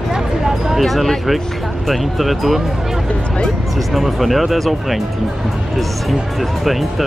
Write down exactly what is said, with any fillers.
Eserlich weg, der hintere Turm. Das ist nochmal vorne. Ja, der ist abbrennt hinten. Das ist hinter, der hintere.